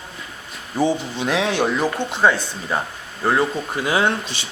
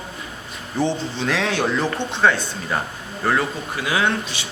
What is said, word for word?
이 부분에 연료 코크가 있습니다. 연료 코크는 구십